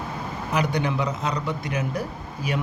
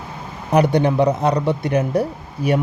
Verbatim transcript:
അടുത്ത നമ്പർ അറുപത്തി രണ്ട് എം